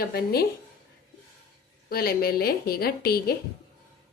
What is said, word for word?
ಬನ್ನಿ ಒಲೆ ಮೇಲೆ ಈಗ ಟೀಗೆ